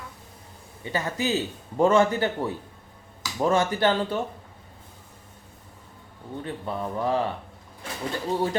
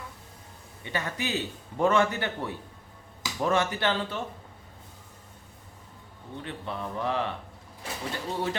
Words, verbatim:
এটা হাতি? বড় হাতিটা কই? বড় হাতিটা আনো তো। ওরে বাবা, ওইটা ওইটা